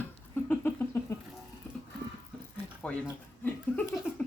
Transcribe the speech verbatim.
ปล่อยนะ